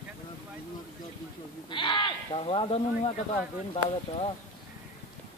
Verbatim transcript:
Kahwa doon nung mga katawasin, bago to.